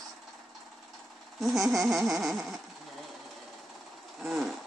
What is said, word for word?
mm.